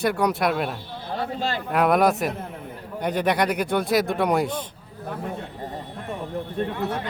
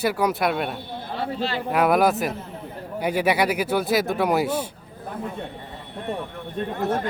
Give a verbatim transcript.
এর কম ছাড়বে না। হ্যাঁ ভালো আছেন। এই যে দেখা দেখি চলছে দুটো মহিষ।